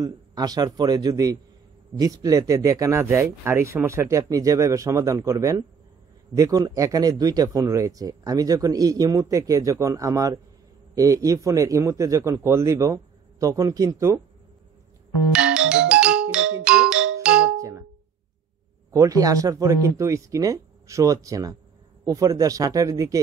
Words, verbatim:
আসার পরে যদি ডিসপ্লেতে দেখা না যায়, আর এই সমস্যাটি আপনি যেভাবে সমাধান করবেন, দেখুন এখানে দুইটা ফোন রয়েছে। আমি যখন এই ইমো থেকে যখন আমার এই ফোনের ইমোতে যখন কল দিব তখন কিন্তু কিন্তু শো হচ্ছে না, কলটি আসার পরে কিন্তু স্ক্রিনে শো হচ্ছে না। উপরে দেওয়া শাটারের দিকে